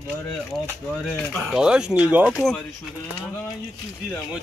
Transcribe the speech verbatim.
داره آب داره داداش نگاه کن. من یه چیز دیدم